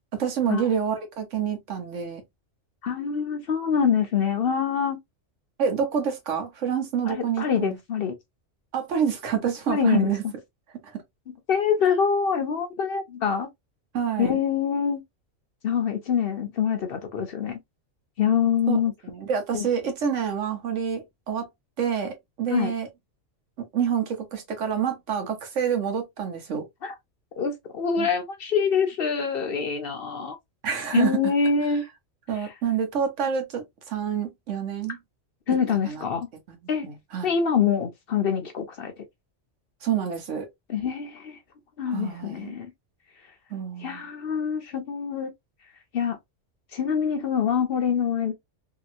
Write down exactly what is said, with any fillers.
私もギリ終あ、わりかけに行ったんで、あー、そうなんですね。わあ、え、どこですか？フランスのどあれ、こに行ったんです？パリです、パリ。あ、パリですか？私パもパリにいます。リです。えー、すごい。本当ですか？えはい。ー、じゃあ、一年住まれてたところですよね。いやー、そうですね。で、私、すいちねんワーホリ終わって、はい。で、日本帰国してからまた学生で戻ったんですよ。うそ、羨ましいです。いいなぁ。えー、そう、なんで、トータルちょさん、よねん住んでたんで行ったかすか？なっていう感じでえ、すね。はで、い。今はもう完全に帰国されて。そうなんです。ええ、そうなんですはい。ね。そいやう。ー、すごい。いや、ちなみにそのワーホリの